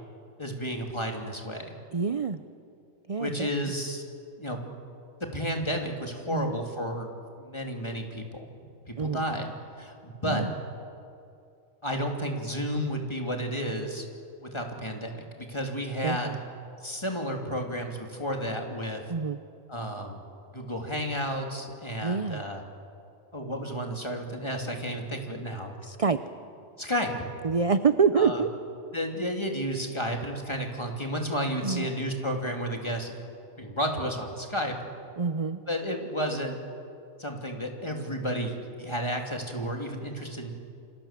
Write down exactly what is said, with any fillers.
is being applied in this way, Yeah. Yeah, which definitely. is, you know, the pandemic was horrible for many, many people. People Mhm. died. But Mhm. I don't think Zoom would be what it is without the pandemic because we had Definitely. similar programs before that with Mhm. um, Google Hangouts and Yeah. uh, oh, what was the one that started with an S? I can't even think of it now. Skype. Skype. Yeah. Uh, the yeah, you'd use Skype, and it was kinda clunky. Once in a while, you would see a Mhm. news program where the guest being brought to us on Skype, Mhm. but it wasn't something that everybody had access to or even interested